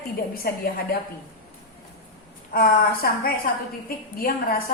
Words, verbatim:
tidak bisa dia hadapi. Uh, sampai satu titik dia ngerasa